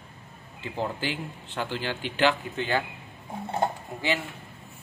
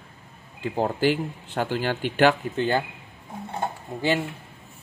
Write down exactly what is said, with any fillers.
di porting, satunya tidak gitu ya. Mungkin